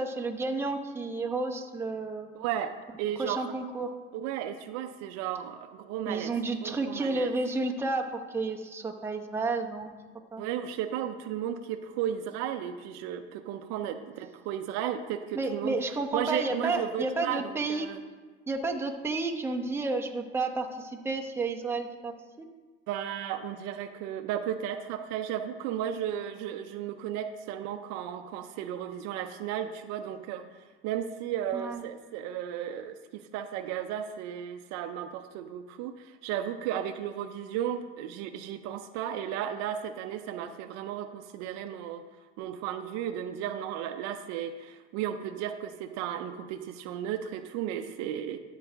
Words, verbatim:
c'est le gagnant qui roast le Ouais, et prochain genre, concours. ouais, et tu vois, c'est genre gros malaise. Ils ont dû gros, gros truquer les malaise. résultats pour que ce soit pas Israël, non? Je crois pas. Ouais, ou je sais pas, ou tout le monde qui est pro-Israël, et puis je peux comprendre d'être d'être pro-Israël, peut-être que tout le Mais, monde. mais je comprends Moi, pas, il n'y j'ai, a moi, pas, je il y a vote pas pas, d'autres donc pays, euh, il y a pas d'autres pays qui ont dit euh, je veux pas participer s'il y a Israël qui participe. bah, on dirait que, bah, peut-être. Après, j'avoue que moi, je, je, je me connecte seulement quand, quand c'est l'Eurovision, la finale, tu vois. Donc, euh, même si euh, Ouais. c'est- c'est, euh, ce qui se passe à Gaza, c'est, ça m'importe beaucoup, j'avoue qu'avec l'Eurovision, j'y, j'y pense pas. Et là, là, cette année, ça m'a fait vraiment reconsidérer mon, mon point de vue et de me dire, non, là, là, c'est, oui, on peut dire que c'est un- une compétition neutre et tout, mais c'est,